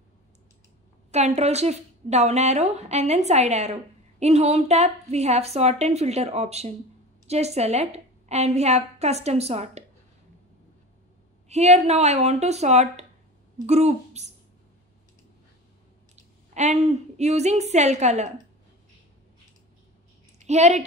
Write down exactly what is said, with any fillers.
Control Shift down arrow and then side arrow. In Home tab, we have Sort and Filter option. Just select and we have Custom Sort. Here now I want to sort groups and using cell color. Here it